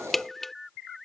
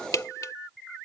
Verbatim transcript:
(no speech)